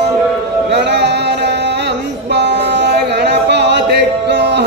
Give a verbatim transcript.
गणानां त्वा गणपतिं